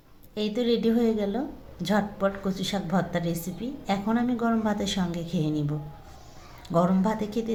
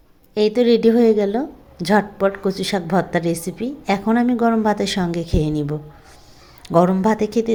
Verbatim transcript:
এই তো রেডি হয়ে গেল ঝটপট কচু শাক ভর্তার রেসিপি। এখন আমি গরম ভাতের সঙ্গে খেয়ে নিব। গরম ভাতে খেতে